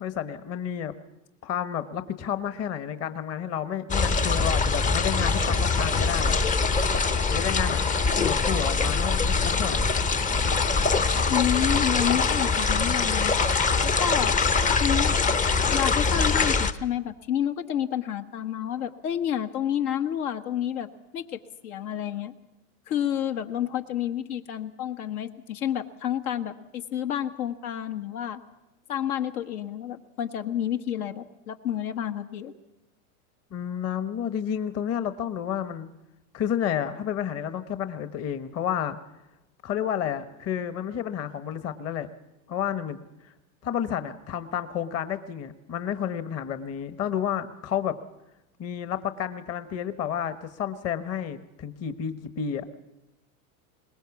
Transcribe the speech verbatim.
บริษัทเนี่ยมันมีแบบความแบบรับผิดชอบมากแค่ไหนในการทำงานให้เราไม่ไม่งั้นคือเราอาจจะแบบไม่ได้งานที่ต้องการก็ได้ไม่ได้งานที่หัวมาเนาะอืมมันไม่ใช่แบบนั้นเลยแล้วก็ทีนี้เราที่สร้างบ้านเสร็จใช่ไหมแบบทีนี้มันก็จะมีปัญหาตามมาว่าแบบเอ้ยเนี่ยตรงนี้น้ำรั่วตรงนี้แบบไม่เก็บเสียงอะไรเงี้ยคือแบบลมพอจะมีวิธีการป้องกันไหมอย่างเช่นแบบทั้งการแบบไปซื้อบ้านโครงการหรือว่าสร้างบ้านด้วยตัวเองแล้วแบบควรจะมีวิธีอะไรแบบรับมือได้บ้างครับพี่อืมน้ำรั่วจริงๆตรงเนี้ยเราต้องดูว่ามันคือส่วนใหญ่อะถ้าเป็นปัญหานี้เราต้องแก้ปัญหาด้วยตัวเองเพราะว่าเขาเรียกว่าอะไรอะคือมันไม่ใช่ปัญหาของบริษัทแล้วแหละเพราะว่าหนึ่งถ้าบริษัทเนี่ยทำตามโครงการได้จริงเนี่ยมันไม่ควรจะมีปัญหาแบบนี้ต้องดูว่าเขาแบบมีรับประกันมีการันตีหรือเปล่าว่าจะซ่อมแซมให้ถึงกี่ปีกี่ปีอ่ะ